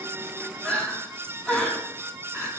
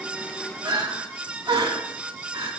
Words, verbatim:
(no speech)